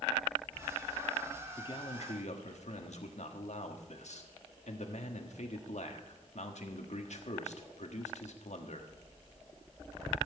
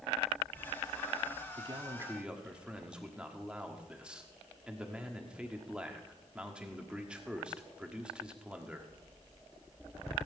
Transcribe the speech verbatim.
The gallantry of her friends would not allow of this, and the man in faded black, mounting the breach first, produced his plunder.